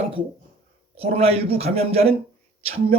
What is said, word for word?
않고 코로나십구 감염자는 천 명